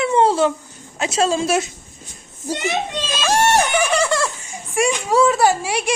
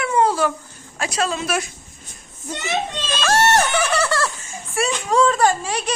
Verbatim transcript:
Oğlum açalım dur. Bu... Siz burada ne